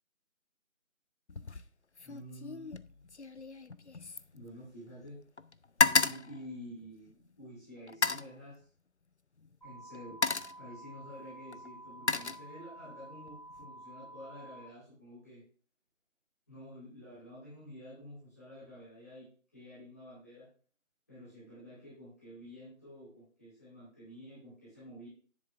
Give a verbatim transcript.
Fantine, tirelire et pièces. Bueno, fíjate. Y uy, si ahí sí me dejas en cero. Ahí sí no sabría qué decirte, porque no sé la verdad cómo funciona toda la gravedad. Supongo que no, la verdad no tengo ni idea de cómo funciona la gravedad y hay qué haría una bandera, pero sí es verdad que con qué viento, con qué se mantenía, con qué se movía.